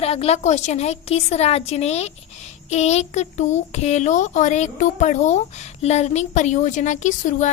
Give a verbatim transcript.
अगला क्वेश्चन है, किस राज्य ने एक टू खेलो और एक टू पढ़ो लर्निंग परियोजना की शुरुआत